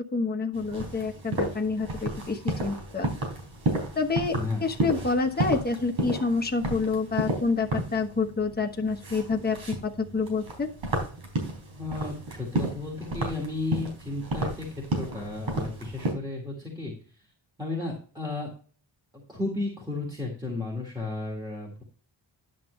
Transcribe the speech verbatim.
যতটুকু মনে হলো যে একটা ব্যাপার নিয়ে হয়তোবা একটু বেশি চিন্তিত। তবে কি হ্যাঁ। আসলে বলা যায় যে আসলে কি সমস্যা হলো বা কোন ব্যাপারটা ঘটলো যার জন্য আসলে এভাবে আপনি কথাগুলো বলছেন? আ সত্যি কথা বলতে কি আমি চিন্তার যে ক্ষেত্রটা আ বিশেষ করে হচ্ছে কি আমি না আ খুবই খরুচে একজন মানুষ আর